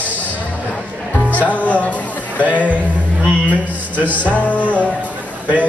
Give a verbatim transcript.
Salopé, Mister Salopé.